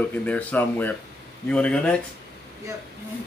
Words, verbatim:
in there somewhere. You want to go next? Yep.